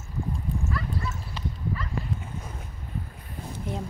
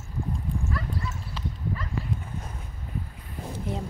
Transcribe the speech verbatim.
Ayan